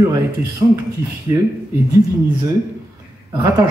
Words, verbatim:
a été sanctifiée et divinisée, rattachée